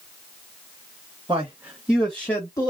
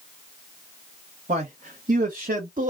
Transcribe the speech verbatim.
Why, you have shed blood.